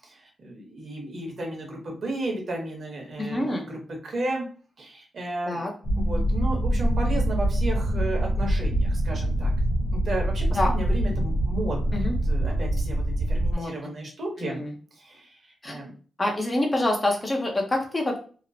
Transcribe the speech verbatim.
Э, и и витамины группы В, и витамины, э, Мгм. группы К. Э, Так. вот, ну, в общем, полезно во всех, э, отношениях, скажем так. Это вообще Да. последнее время это м модно, Мгм. вот опять все вот эти Модно. ферментированные штуки. Мгм. Эм. А извини, пожалуйста, а скажи, в э, как ты вот